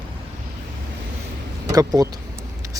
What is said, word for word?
Капот